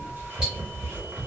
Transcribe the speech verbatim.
(no speech)